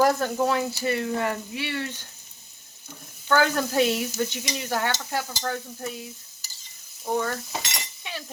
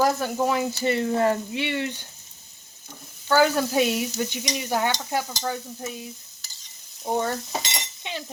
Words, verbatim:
wasn't going to um, use frozen peas, but you can use a half a cup of frozen peas or canned peas.